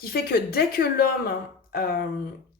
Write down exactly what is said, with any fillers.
qui fait que dès que l'homme euh,